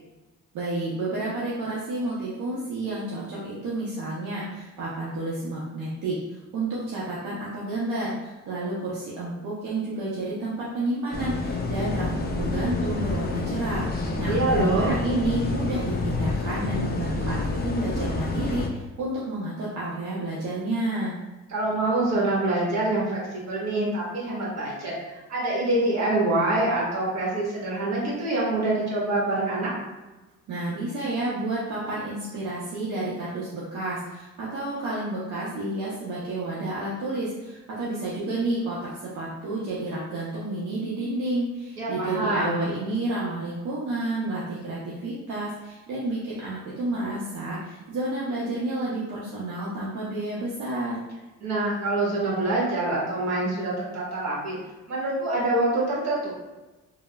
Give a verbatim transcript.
Baik, beberapa dekorasi multifungsi yang cocok itu misalnya papan tulis magnetik untuk catatan atau gambar, lalu kursi empuk yang juga jadi tempat penyimpanan, dan rak buku gantung berwarna cerah. Nah, Iya loh. barang-barang ini mudah dipindahkan dan bermanfaat untuk belajar mandiri untuk mengatur area belajarnya. Kalau mau zona belajar yang fleksibel nih, tapi hemat budget, ada ide D I Y atau kreasi sederhana gitu yang mudah dicoba bareng anak? Nah, bisa ya buat papan inspirasi dari kardus bekas atau kaleng bekas dihias sebagai wadah alat tulis. Atau bisa juga nih kotak sepatu jadi rak gantung mini di dinding. Ya Ide paham. D I Y ini ramah lingkungan, melatih kreativitas, dan bikin anak itu merasa zona belajarnya lebih personal tanpa biaya besar. Nah, kalau zona belajar atau main sudah tertata rapi, menurutku ada waktu tertentu.